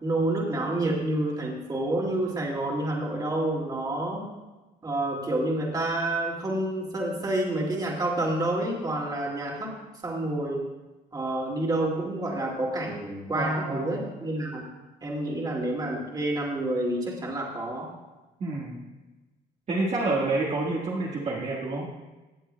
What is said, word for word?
Nô nức náo nhiệt như thành phố như Sài Gòn như Hà Nội đâu. Nó ờ, kiểu như người ta không xây, xây mấy cái nhà cao tầng đâu ấy, toàn là nhà thấp, xong rồi ờ, đi đâu cũng gọi là có cảnh quan các thứ ấy, nên là em nghĩ là nếu mà thuê năm người thì chắc chắn là có. Ừm. Thế thì chắc ở đấy có nhiều chỗ để chụp ảnh đẹp đúng không?